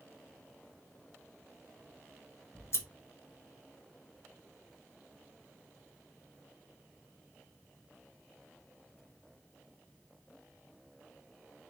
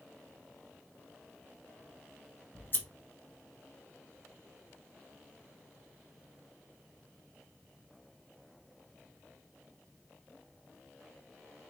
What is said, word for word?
(no speech)